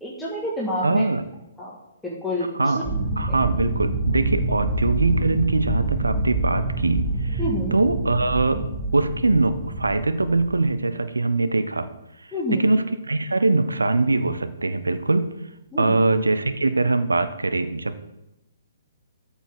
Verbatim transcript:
एक जो मेरे दिमाग में हाँ, था, बिल्कुल उसी हाँ, पे। हाँ, बिल्कुल। देखिए, औद्योगिकरण की जहाँ तक आपने बात की, हुँ, हुँ। तो अ, उसके नु फ़ायदे तो बिल्कुल हैं, जैसा कि हमने देखा, हुँ, लेकिन हुँ। उसके कई सारे नुकसान भी हो सकते हैं, बिल्कुल। हुँ, हुँ। अ, जैसे कि अगर हम बात करें, जब